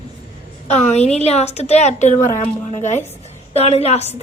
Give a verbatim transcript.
ആ ഇനി ലാസ്റ്റത്തെ അറ്റർ പറയാൻ പോവാണ് ഗൈസ്. ഇതാണ് ലാസ്റ്റത്തെ